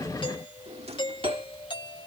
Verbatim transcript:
(no speech)